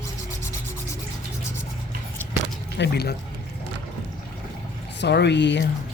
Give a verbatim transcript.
Ay, bilat. Sorry.